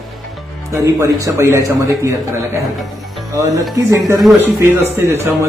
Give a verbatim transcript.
तर ही परीक्षा पहिल्याच्या मध्ये क्लिअर करायला काही हरकत नाही. नक्कीच इंटरव्ह्यू अशी फेज असते ज्याच्यामध्ये